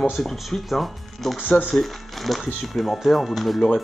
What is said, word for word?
commencer tout de suite, hein. Donc ça c'est batterie supplémentaire, vous ne l'aurez